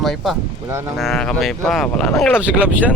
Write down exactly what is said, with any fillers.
Kamay pa. Wala nang na kamay pa. Wala nang gloves-gloves yan.